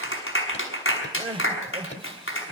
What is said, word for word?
(no speech)